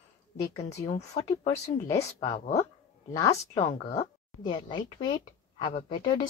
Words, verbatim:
They consume forty percent less power, last longer, they are lightweight, have a better